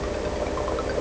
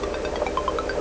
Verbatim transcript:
(no speech)